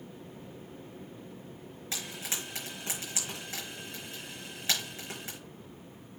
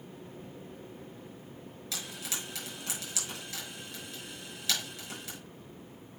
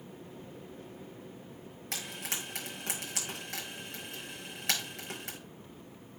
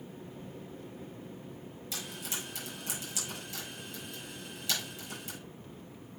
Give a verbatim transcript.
(no speech)